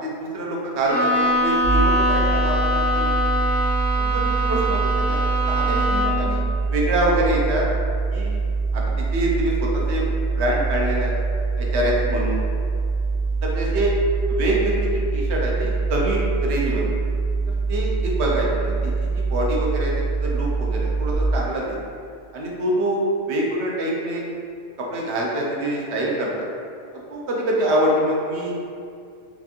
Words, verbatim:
दुसरे लोक काय वेगळ्या वगैरे येतात की आता तिथे तिने स्वतःचे ब्रँड काढलेले आहेत एच आर एस म्हणून. तर त्याचे वेगवेगळे टी शर्ट आहे ते कमी रेंजमध्ये, तर ते एक बघायचं त्याची जी बॉडी वगैरे आहे त्याचं लुक वगैरे थोडंसं चांगलं देईल आणि तो जो वेगवेगळ्या टाईपने कपडे घालतात त्याची स्टाईल करतात तर तो कधी कधी आवडतो. मग मी